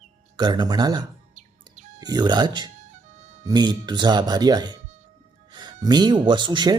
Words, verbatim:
कर्ण म्हणाला, युवराज, मी तुझा आभारी आहे. मी वसुशेण